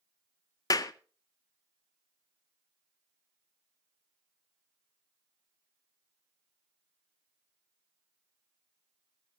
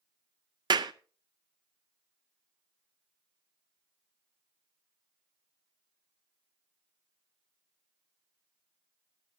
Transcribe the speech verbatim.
(no speech)